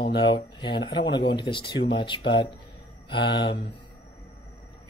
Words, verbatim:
note, and I don't want to go into this too much, but um,